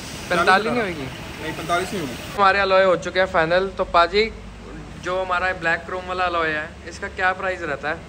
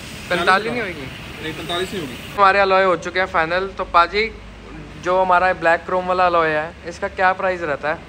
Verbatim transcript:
पैंतालीस नहीं होगी? नहीं पैंतालीस नहीं होगी। हमारे अलॉय हो चुके हैं फाइनल। तो पाजी जो हमारा ब्लैक क्रोम वाला अलॉय है इसका क्या प्राइस रहता है?